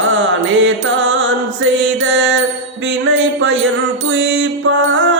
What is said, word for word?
தானே தான் செய்த வினை பயன் துய்ப்பான்.